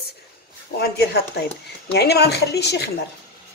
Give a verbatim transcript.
وغنديرها طيب، يعني ما غنخليهش يخمر.